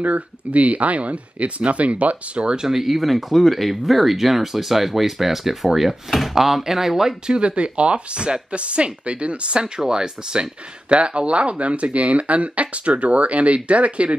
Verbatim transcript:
Under the island, it's nothing but storage, and they even include a very generously sized wastebasket for you. Um, and I like, too, that they offset the sink. They didn't centralize the sink. That allowed them to gain an extra drawer and a dedicated